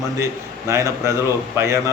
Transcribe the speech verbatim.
మంది నాయన ప్రజలు పయ్యాన